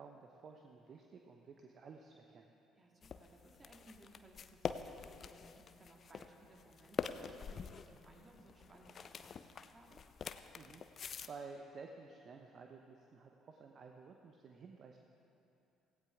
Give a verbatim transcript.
Und der Forschung wichtig, um wirklich alles zu erkennen. Ja, super. Das ist ja echt ein sinnvolles System. Gibt es da noch Beispiele, wo Menschen wirklich gemeinsam so ein spannendes Projekt haben? Mhm. Bei seltenen Stellen, Radiolisten, hat oft ein Algorithmus den Hinweis